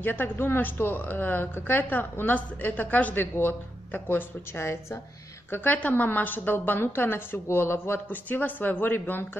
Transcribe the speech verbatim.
Я так думаю, что э, какая-то... У нас это каждый год такое случается. Какая-то мамаша, долбанутая на всю голову, отпустила своего ребенка